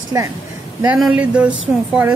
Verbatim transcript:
land. Then only those forests